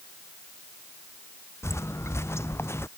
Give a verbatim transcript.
(no speech)